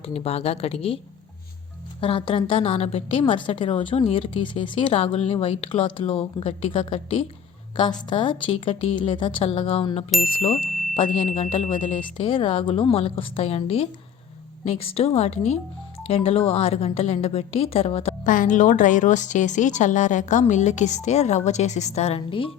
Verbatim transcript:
వాటిని బాగా కడిగి రాత్రంతా నానబెట్టి మరుసటి రోజు నీరు తీసేసి రాగుల్ని వైట్ క్లాత్లో గట్టిగా కట్టి కాస్త చీకటి లేదా చల్లగా ఉన్న ప్లేస్లో పదిహేను గంటలు వదిలేస్తే రాగులు మొలకొస్తాయండి. నెక్స్ట్ వాటిని ఎండలో ఆరు గంటలు ఎండబెట్టి తర్వాత ప్యాన్లో డ్రై రోస్ట్ చేసి చల్లారాక మిల్లుకిస్తే రవ్వ చేసిస్తారండి.